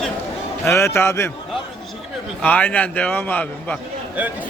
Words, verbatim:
Evet abim. Ne yapıyorsun? Çekim yapıyorsun? Aynen devam abim bak. Evet.